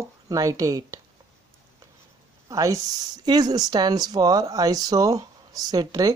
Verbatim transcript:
nitrate. I S, is stands for isocitric